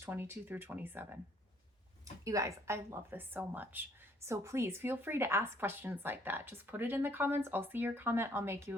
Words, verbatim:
twenty-two through twenty-seven. You guys, I love this so much. So please feel free to ask questions like that. Just put it in the comments. I'll see your comment. I'll make you